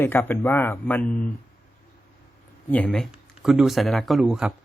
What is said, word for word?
กลายเป็นว่ามันเห็นไหมคุณดูสัญลักษณ์ก็รู้ครับ